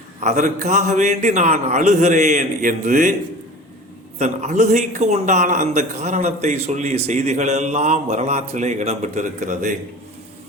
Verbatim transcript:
அதற்காக வேண்டி நான் அழுகிறேன் என்று தன் அழுகைக்கு உண்டான அந்த காரணத்தை சொல்லிய செய்திகளெல்லாம் வரலாற்றிலே இடம்பெற்றிருக்கிறது.